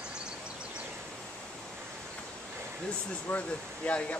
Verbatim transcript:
This is where the, yeah, you got